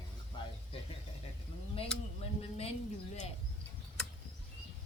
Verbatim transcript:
ไปมันเม้นมันมันเม้นอยู่เลย